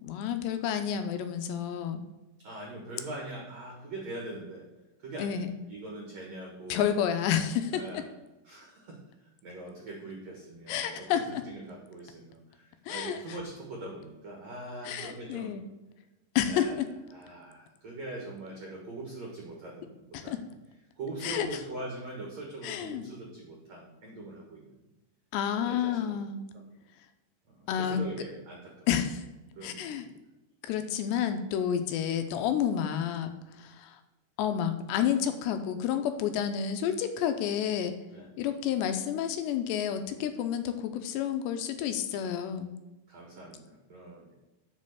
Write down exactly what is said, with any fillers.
뭐 "아 별거 아니야." 막 이러면서. 아 아니면 "별거 아니야." 아 그게 돼야 되는데 그게 안 돼요. 예. "이거는 쟤냐고." 별거야. 예. "내가 어떻게 구입했으며 어떤 특징을 갖고 있으며." 아 이게 투머치 토크다 보니까 아 그런 게 좀 네. 예. 아 그게 정말 제가 고급스럽지 못하다 못한 고급스러운 걸 좋아하지만 역설적으로 고급스럽지 못한 행동을 하고 있는 제 자신이 아. 보니까 어 아 그 스스로에게 안타까운 그런 느낌입니다. 그렇지만 또 이제 너무 막 어 막 아닌 척하고 그런 것보다는 솔직하게 네. 이렇게 말씀하시는 게 어떻게 보면 더 고급스러운 걸 수도 있어요. 감사합니다. 그런